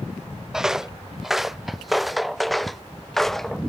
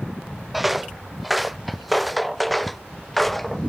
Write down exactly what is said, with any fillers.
(no speech)